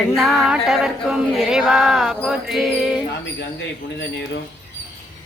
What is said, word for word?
எந்நாட்டவர்க்கும் இறைவா போற்றி. சாமி கங்கை புனித நீரும்